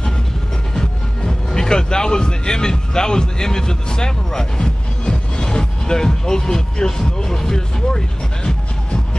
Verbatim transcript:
Because that was the image, that was the image of the samurai. The, those were the fierce, those were fierce warriors, man.